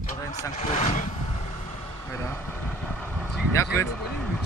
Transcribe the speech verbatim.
Vorher ins Sankt Pölten. Weiter. Ja, gut.